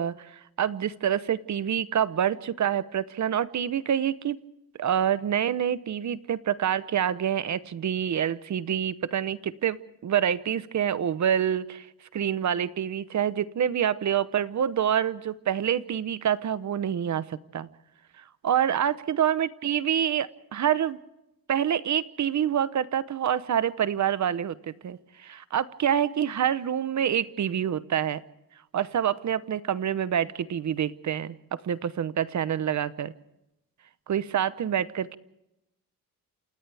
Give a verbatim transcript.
अब जिस तरह से टीवी का बढ़ चुका है प्रचलन, और टीवी कहिए कि नए नए टीवी इतने प्रकार के आ गए हैं, H D, L C D, पता नहीं कितने वैरायटीज के हैं, ओवल स्क्रीन वाले टीवी, चाहे जितने भी आप ले आओ, पर वो दौर जो पहले टीवी का था वो नहीं आ सकता। और आज के दौर में टीवी हर पहले एक टीवी हुआ करता था और सारे परिवार वाले होते थे। अब क्या है कि हर रूम में एक टीवी होता है और सब अपने अपने कमरे में बैठ के टीवी देखते हैं अपने पसंद का चैनल लगाकर, कोई साथ में बैठ कर